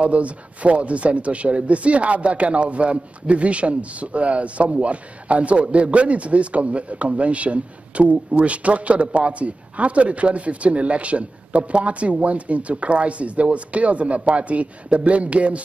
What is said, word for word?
others for the senatorship. They still have that kind of um, division uh, somewhat, and so they're going into this con convention to restructure the party. After the twenty fifteen election, the party went into crisis. There was chaos in the party. The blame games